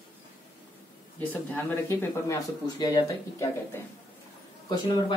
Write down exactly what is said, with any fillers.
ये सब ध्यान में रखिए, पेपर में आपसे पूछ लिया जाता है कि क्या कहते हैं। Question number